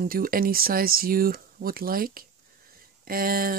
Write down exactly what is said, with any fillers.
Do any size you would like. And